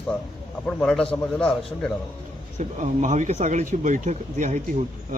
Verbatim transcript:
आपण मराठा समाजाला आरक्षण देणार आहोत. महाविकास आघाडीची बैठक जी आहे ती होत